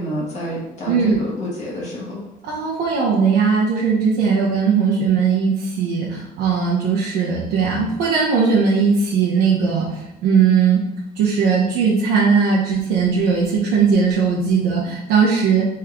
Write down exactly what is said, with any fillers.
呢，在当这嗯。个过节的时候。啊，会有的呀，就是之前有跟同学们一起，呃，就是对啊，会跟同学们一起那个，嗯，就是聚餐啊，之前就有一次春节的时候，我记得当时